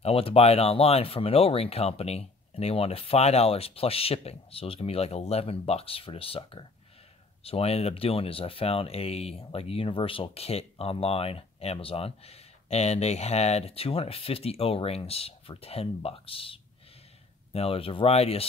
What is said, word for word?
I went to buy it online from an O-ring company, and they wanted five dollars plus shipping. So it was going to be like eleven bucks for this sucker. So what I ended up doing is I found a like a universal kit online, Amazon, and they had two hundred fifty O-rings for ten bucks. Now there's a variety of